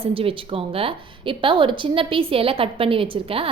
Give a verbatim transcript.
செஞ்சு வச்சுக்கோங்க. இப்போ ஒரு சின்ன பீஸ் இலை கட் பண்ணி வச்சுருக்கேன்.